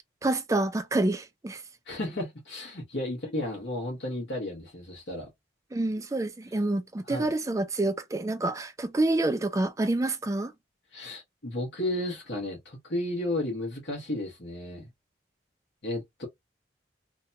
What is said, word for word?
パスタばっかりです。いや、イタリアン、もう本当にイタリアンですね、そしたら。うん、そうですね。いや、もうお手はい。軽さが強くて、なんか得意料理とかありますか？僕ですかね、得意料理難しいですね。えっと、